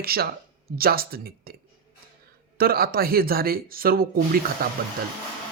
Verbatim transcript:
पेक्षा जास्त निघते. तर आता हे झाले सर्व कोंबडी खताबद्दल.